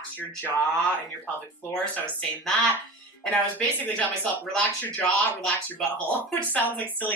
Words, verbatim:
your jaw and your pelvic floor. So I was saying that. And I was basically telling myself, relax your jaw, relax your butthole, which sounds like silly